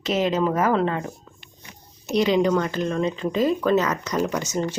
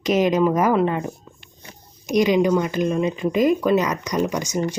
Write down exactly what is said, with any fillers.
కేయడముగా ఉన్నాడు. ఈ రెండు మాటల్లోనేటువంటి కొన్ని అర్థాలను పరిశీలించి